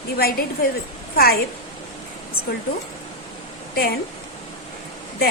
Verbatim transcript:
divided by five is equal to ten. Then